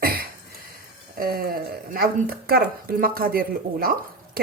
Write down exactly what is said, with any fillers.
آه نعاود نذكر بالمقادير الاولى.